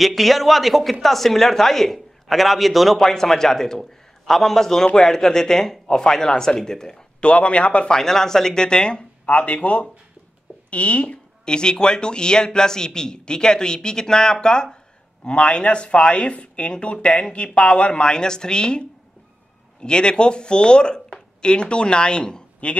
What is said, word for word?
ये क्लियर हुआ? देखो कितना सिमिलर था ये, अगर आप ये दोनों पॉइंट समझ जाते तो। अब हम बस दोनों को ऐड कर देते हैं और फाइनल आंसर लिख देते हैं। तो अब हम यहां पर फाइनल आंसर लिख देते हैं। आप देखो E is equal to E L plus EP, ठीक है। तो ईपी कितना है आपका माइनस फाइव इंटू टेन की पावर माइनस थ्री, ये देखो फोर इंटू नाइन, ये